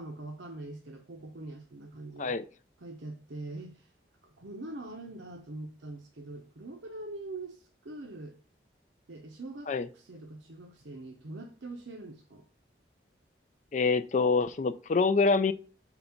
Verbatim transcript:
のかわかんないですけど、広告にはそんな感じで書いてあって、はい、えこんなのあるんだと思ったんですけど、プログラミングスクールで小学生とか中学生にどうやって教えるんですか？はい、えっとそのプログラミング